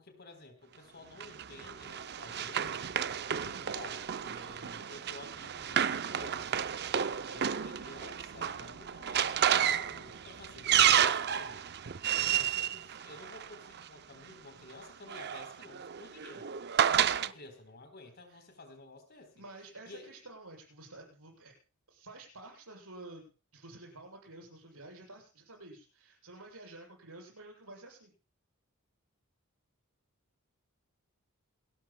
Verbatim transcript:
Porque, por exemplo, o pessoal não entende. Eu não vou conseguir colocar muito uma criança quando dez quilômetros. A criança não aguenta você fazer um negócio desse. Mas essa é a questão, é tipo, você tá, faz parte da sua. De você levar uma criança na sua viagem, já, tá, já sabe isso. Você não vai viajar com a criança e imaginando que não vai ser assim.